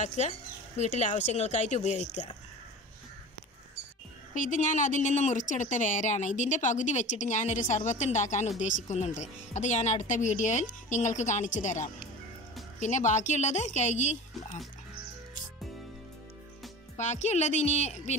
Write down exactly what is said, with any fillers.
ആക്കുക, വീട്ടിലെ ആവശ്യങ്ങൾക്കായിട്ട് ഉപയോഗിക്കുക. അപ്പോൾ ഇത് ഞാൻ അതിൽ നിന്ന് മുറിച്ചെടുത്ത വേരാണ്. ഇതിൻ്റെ പകുതി വെച്ചിട്ട് ഞാനൊരു സർബത്ത് ഉണ്ടാക്കാൻ ഉദ്ദേശിക്കുന്നുണ്ട്. അത് ഞാൻ അടുത്ത വീഡിയോയിൽ നിങ്ങൾക്ക് കാണിച്ചു തരാം. പിന്നെ ബാക്കിയുള്ളത് കഴുകി ബാക്കിയുള്ളത് ഇനി